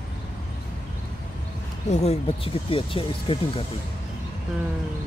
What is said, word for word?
देखो एक बच्ची कितनी अच्छी स्केटिंग कर रही है।